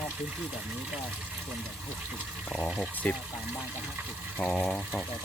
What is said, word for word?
พื้นที่แบบนี้ก็ส่วนแบบหกสิบอ๋อหกสิบตามบ้านก็ห้าสิบอ๋อ